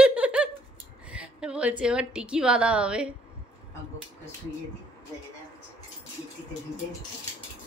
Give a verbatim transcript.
বলছে এবার টিকি বাঁধা হবে।